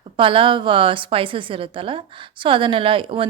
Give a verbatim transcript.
pulao spices ಇರುತ್ತಲ್ಲ, so ಅದನ್ನೆಲ್ಲ ಒಂದು